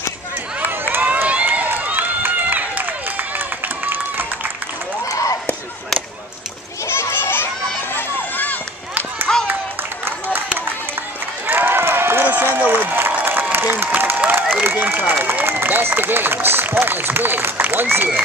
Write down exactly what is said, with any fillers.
That's the games. Spartans win one zero.